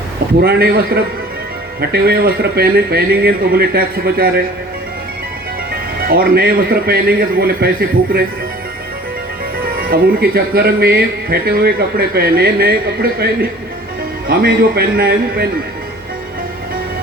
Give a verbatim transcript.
पुराने वस्त्र फटे हुए वस्त्र पहने पहनेंगे तो बोले टैक्स बचा रहे, और नए वस्त्र पहनेंगे तो बोले पैसे फूक रहे। अब उनके चक्कर में फटे हुए कपड़े पहने, नए कपड़े पहने, हमें जो पहनना है वो पहनना है।